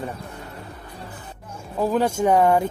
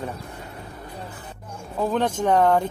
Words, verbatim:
O bună ce la